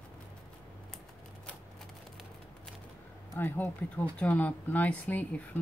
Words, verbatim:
I hope it will turn up nicely. If